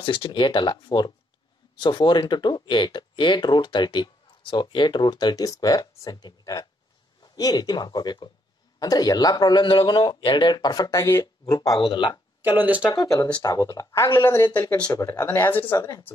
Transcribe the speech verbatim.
Sixteen eight ಅಲ್ಲ four. So four into two eight, eight root thirty. So eight root thirty square centimetre. ಈ ರೀತಿ ಮಾಡ್ಕೋಬೇಕು. ಅಂದ್ರೆ ಎಲ್ಲಾ ಪ್ರಾಬ್ಲಮ್ದೊಳಗೂ ಎರಡೆರಡು ಪರ್ಫೆಕ್ಟ್ ಆಗಿ ಗ್ರೂಪ್ ಆಗೋದಿಲ್ಲ, ಕೆಲವೊಂದಿಷ್ಟು ಹಾಕೋ ಕೆಲವೊಂದಿಷ್ಟು ಆಗೋದಿಲ್ಲ. ಆಗ್ಲಿಲ್ಲ ಅಂದ್ರೆ ಏನ್ ತಲೆ ಕೆಡಿಸ್ಕೋಬೇಡ್ರಿ, ಅದನ್ನ ಆಸ್ ಇಟ್ ಇಸ್ ಅದನ್ನೇ